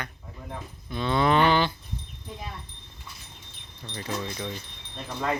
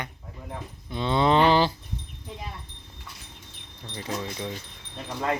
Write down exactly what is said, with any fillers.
ไปเบิดแล้วอ๋อโดยโดยโดยได้กำไร